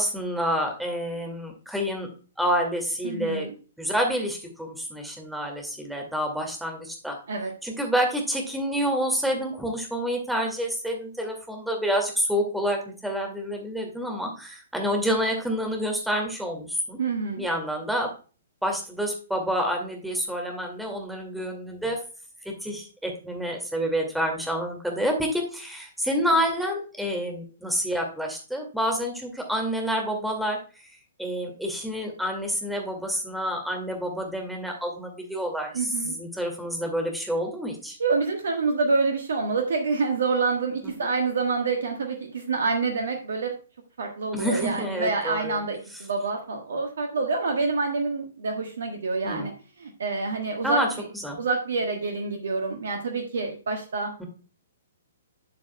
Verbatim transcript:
Aslında, emm, kayın Hı hı. ailesiyle güzel bir ilişki kurmuşsun eşinin ailesiyle daha başlangıçta. Evet. Çünkü belki çekiniyor olsaydın, konuşmamayı tercih etseydin telefonda birazcık soğuk olarak nitelendirilebilirdin ama, hani, o cana yakınlığını göstermiş Hı olmuşsun. hı. Bir yandan da başta da s baba, anne diye söylemen de onların gönlünde fetih etmene sebebiyet vermiş anladığım kadarıyla. Peki, senin ailen, eee, nasıl yaklaştı? Bazen çünkü anneler, babalar, eee, eşinin annesine, babasına anne, baba demene alınabiliyorlar. Hı hı. Sizin tarafınızda böyle bir şey oldu mu hiç? Yo, bizim tarafımızda böyle bir şey olmadı. Tek zorlandığım Hı ikisi hı. aynı zamandayken tabii ki ikisine anne demek, böyle, çok farklı oluyor, yani, veya Evet, aynı doğru. anda ikisi baba falan, o farklı oluyor ama benim annemin de hoşuna gidiyor, yani. Hımm. Eee, hani, A! uzak Çok bir güzel. uzak bir yere gelin gidiyorum. Yani, tabii ki ilk başta Hı.